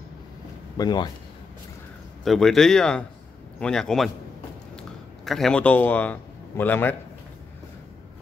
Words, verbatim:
bên ngoài. Từ vị trí ngôi nhà của mình cách hẻm ô tô mười lăm mét.